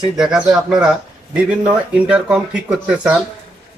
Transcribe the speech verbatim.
দেখা যায় আপনারা বিভিন্ন ইন্টারকম ঠিক করতে চান,